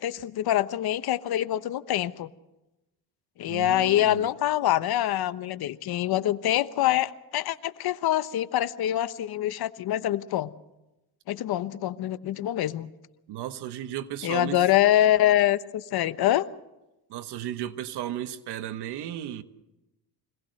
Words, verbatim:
tem segunda temporada também, que é quando ele volta no tempo. E aí ela não Hum, tá lá, né? A mulher dele. Quem volta no tempo é. É, é porque fala assim, parece meio assim, meio chatinho, mas é muito bom. Muito bom, muito bom, muito bom mesmo. nossa, hoje em dia o Eu pessoal nem, adoro essa série. Hã? nossa, hoje em dia o pessoal não espera nem